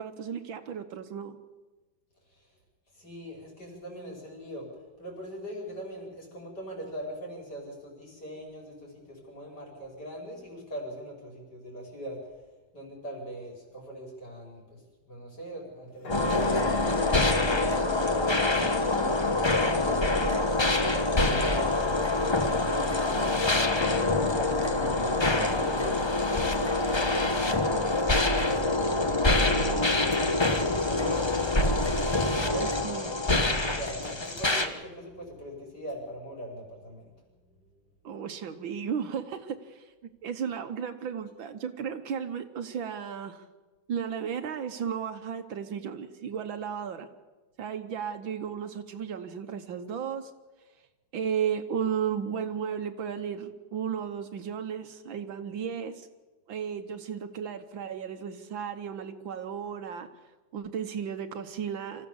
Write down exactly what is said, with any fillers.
rato se liquea, pero otros no. Sí, es que eso también es el lío, pero por eso te digo que también es como tomar las referencias de estos diseños, de estos sitios como de marcas grandes y buscarlos en otros sitios de la ciudad, donde tal vez ofrezcan, pues, no sé, amigo, es una gran pregunta. Yo creo que, al, o sea, la nevera eso no baja de tres millones, igual la lavadora. O sea, ya yo digo unos ocho millones entre esas dos. Eh, un buen mueble puede valer uno o dos millones, ahí van diez. Eh, yo siento que la air fryer es necesaria, una licuadora, utensilios de cocina.